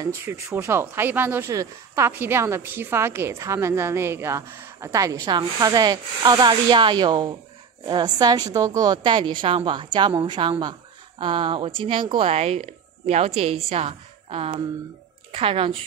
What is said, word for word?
去出售，它一般都是大批量的批发给他们的那个呃代理商。它在澳大利亚有呃三十多个代理商吧，加盟商吧。呃，我今天过来了解一下，嗯，看上去。